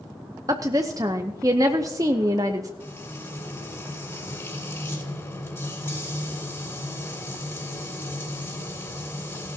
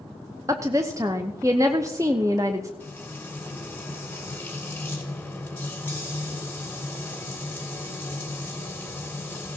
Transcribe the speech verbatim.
Up to this time he had never seen the United States.